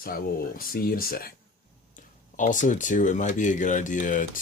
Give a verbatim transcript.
So I will see you in a sec. Also, too, it might be a good idea